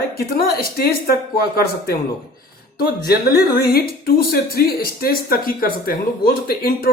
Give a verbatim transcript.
कितना स्टेज तक कर सकते हैं हम लोग, तो जनरली रीहीट टू से थ्री स्टेज तक ही कर सकते हैं हम लोग। बोल सकते हैं इंट्रो